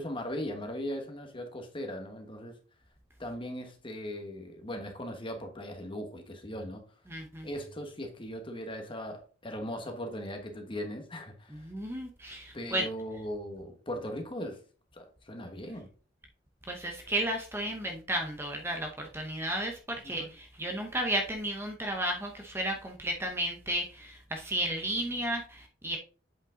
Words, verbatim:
Marbella. Marbella es una ciudad costera, ¿no? Entonces, también, este, bueno, es conocida por playas de lujo y qué sé yo, ¿no? Ujú, Esto si es que yo tuviera esa hermosa oportunidad que tú tienes, ujú. Pues, pero Puerto Rico es, o sea, suena bien. pues es que la estoy inventando, ¿verdad? La oportunidad es porque yo nunca había tenido un trabajo que fuera completamente así en línea y